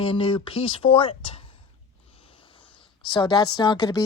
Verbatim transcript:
A new piece for it. So that's not going to be